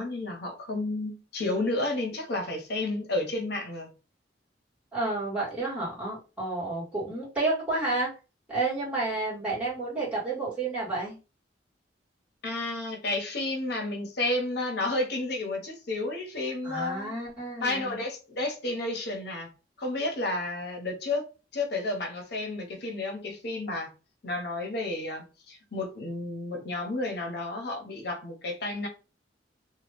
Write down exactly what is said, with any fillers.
nên là họ không chiếu nữa nên chắc là phải xem ở trên mạng rồi. Ờ, vậy á hả? Ồ, cũng tiếc quá ha. Ê, nhưng mà bạn đang muốn đề cập tới bộ phim nào vậy? À, cái phim mà mình xem ờ, nó hơi kinh dị một chút xíu ấy, phim ờ, À, Final Des- Destination à. Không biết là đợt trước trước tới giờ bạn có xem mấy cái phim đấy không? Cái phim mà nó nói về ờ, một một nhóm người nào đó họ bị gặp một cái tai nạn